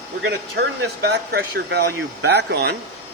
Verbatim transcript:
We're going to turn this back pressure value back on.